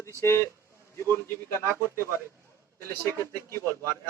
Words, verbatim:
যদি সে জীবন জীবিকা না করতে পারে তাহলে সেক্ষেত্রে কি বলবো। আর